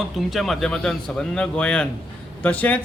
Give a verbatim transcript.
तुमच्या माध्यमांतल्यान सगळ्या गोंयान तशेंच